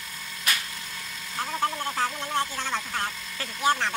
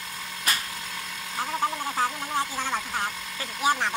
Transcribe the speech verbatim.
मैं तो पहले मेरे साथ में नन्नू है, चीज़ ना बात खाया, ये आप ना